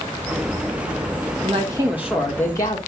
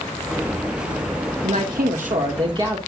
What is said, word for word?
My team was short. They got